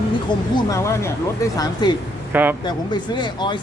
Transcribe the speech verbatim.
นิคมพูดมาว่าเนี่ยลดได้สามสิบครับแต่ผมไปซื้อไอ้ออย